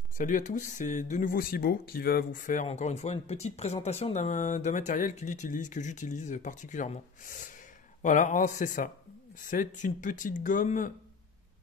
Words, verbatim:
Salut à tous, c'est de nouveau Cibo qui va vous faire encore une fois une petite présentation d'un matériel qu'il utilise, que j'utilise particulièrement. Voilà, c'est ça. C'est une petite gomme